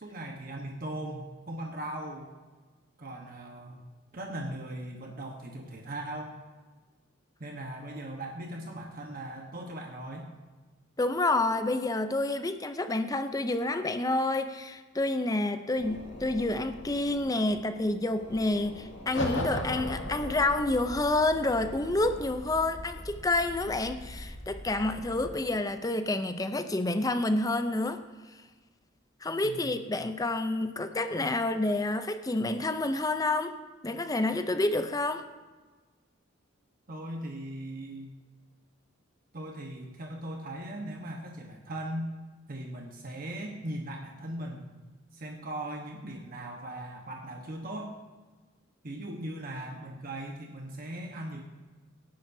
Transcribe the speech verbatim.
Suốt ngày thì ăn mì tôm, không ăn rau, còn ờ, rất là lười vận động thể dục thể thao, nên là bây giờ bạn biết chăm sóc bản thân là tốt cho bạn rồi. Đúng rồi, bây giờ tôi biết chăm sóc bản thân tôi dữ lắm bạn ơi. Tôi nè, tôi tôi vừa ăn kiêng nè, tập thể dục nè, ăn những đồ ăn ăn rau nhiều hơn rồi uống nước nhiều hơn, ăn trái cây nữa bạn. Tất cả mọi thứ bây giờ là tôi càng ngày càng phát triển bản thân mình hơn nữa. Không biết thì bạn còn có cách nào để phát triển bản thân mình hơn không? Bạn có thể nói cho tôi biết được không? Tôi thì tôi thì theo tôi thấy á, nếu mà phát triển bản thân thì mình sẽ nhìn lại bản thân mình, xem coi những điểm nào và mặt nào chưa tốt. Ví dụ như là mình gầy thì mình sẽ ăn nhiều